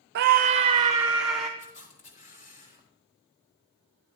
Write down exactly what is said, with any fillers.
(no speech)